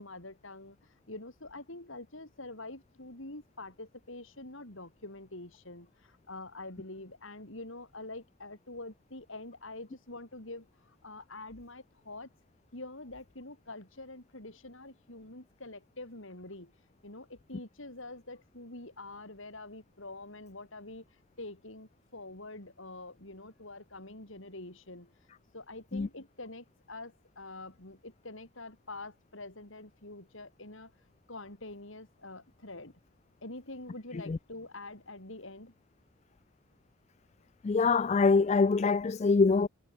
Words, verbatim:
mother tongue, you know. So I think cultures survive through these participation, not documentation, uh, I believe. And you know, uh, like uh, towards the end, I just want to give uh, add my thoughts here that you know culture and tradition are humans collective memory. You know, it teaches us that who we are, where are we from, and what are we taking forward, uh, you know, to our coming generation. So I Yeah. think it connects us, uh, mm, it connect our past, present, and future in a continuous uh, thread. Anything would you like to add at the end? Yeah, I, I would like to say, you know,